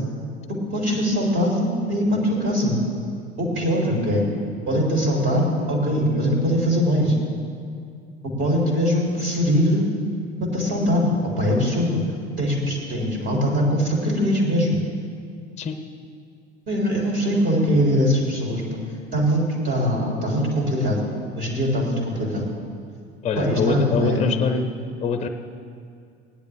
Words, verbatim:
Tu pode ressaltar e ir para tua casa. Ou pior, que podem te assaltar, ok, mas ainda podem fazer mais. Ou podem-te mesmo ferir para te assaltar. Opa, é absurdo. Tens, tens malta a andar com facões mesmo. Sim. Eu, eu não sei qual é, que é a ideia dessas pessoas. Está muito, está, está muito complicado. Hoje em dia está muito complicado. Olha, Pá, a, outra, a, outra história, a outra